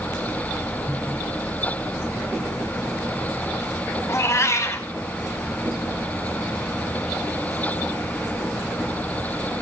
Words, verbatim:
(no speech)